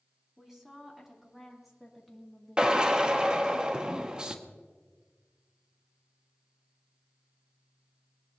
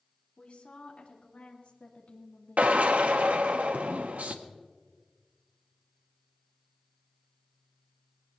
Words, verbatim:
We saw at a glance that the doom of the